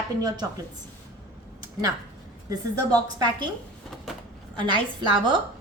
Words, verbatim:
in your chocolates. Now, this is the box packing. A nice flower